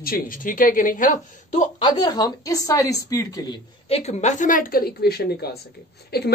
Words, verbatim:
Change, ठीक है कि नहीं, है ना। तो अगर हम इस सारी स्पीड के लिए एक मैथमेटिकल इक्वेशन निकाल सके, एक